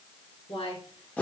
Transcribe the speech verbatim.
Why,